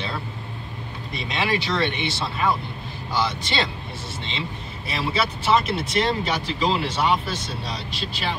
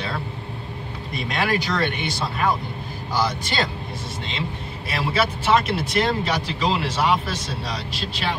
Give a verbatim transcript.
there. The manager at Ace on Houghton, uh, Tim is his name. And we got to talking to Tim, got to go in his office and uh, chit-chat